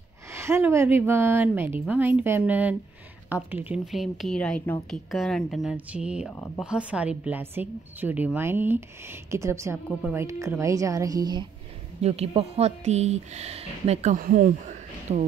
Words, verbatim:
hello everyone, मैं divine feminine आपके twin flame की राइट नाउ की करंट एनर्जी और बहुत सारी ब्लेसिंग जो डिवाइन की तरफ से आपको प्रोवाइड करवाई जा रही है, जो कि बहुत ही मैं कहूँ तो